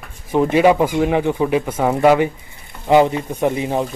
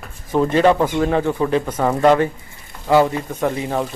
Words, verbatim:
सो जिहड़ा पशु इन्हां चों तुहाडे पसंद आवे आपदी तसल्ली नाल